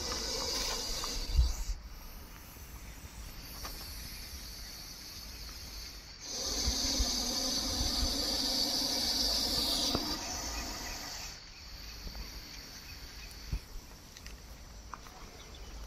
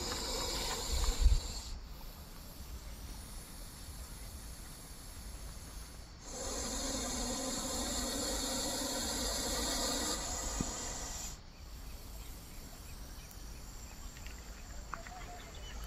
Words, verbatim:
(no speech)